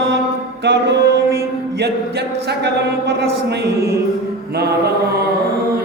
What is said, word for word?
కరోమి యద్యత్ సకలం పరస్మై నారాయణ